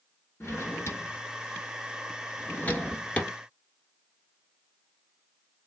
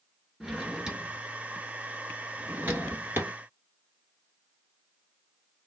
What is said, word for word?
(no speech)